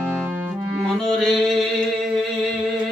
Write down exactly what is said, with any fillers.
মনরে